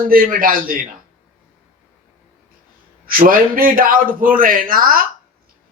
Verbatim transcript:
दे में डाल देना। स्वयं भी डाउटफुल रहना